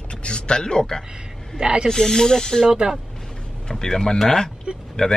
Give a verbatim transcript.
Tú estás loca. Ya, hecho, si el mudo explota. No pidas más nada. Ya te